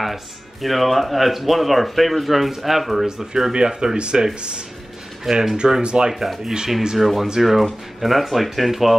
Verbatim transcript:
Nice. You know, uh, it's one of our favorite drones ever is the Fury F thirty-six, and drones like that, the Eachine E zero one zero, and that's like ten, twelve